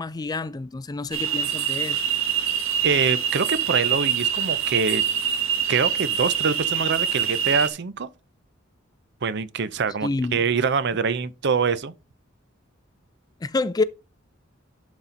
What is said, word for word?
más gigante, entonces no sé qué piensas de eso. Eh, creo que por ahí lo vi, es como que, creo que dos, tres veces más grande que el G T A cinco. Bueno, y que, o sea, como Sí, que ir a la meter ahí todo eso. ¿Qué?